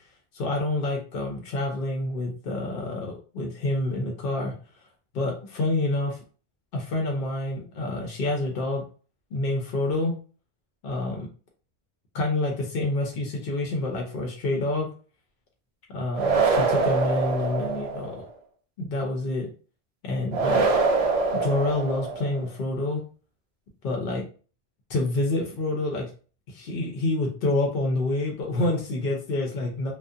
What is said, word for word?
So I don't like um traveling with uh with him in the car. But funny enough, a friend of mine, uh, she has a dog named Frodo. Um, Kind of like the same rescue situation, but like for a stray dog. Uh, she took him in, and then you know that was it. And like Jorel loves playing with Frodo, but like to visit Frodo, like he he would throw up on the way, but once he gets there, it's like nothing.